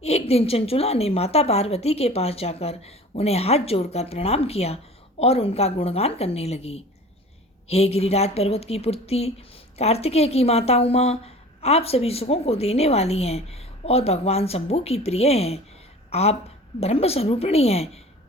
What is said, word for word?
एक दिन चंचुला ने माता पार्वती के पास जाकर उन्हें हाथ जोड़कर प्रणाम किया और उनका गुणगान करने लगी। हे गिरिराज पर्वत की पुत्री कार्तिकेय की माता उमा, आप सभी सुखों को देने वाली हैं और भगवान शंभु की प्रिय हैं। आप ब्रह्म स्वरूपिणी हैं।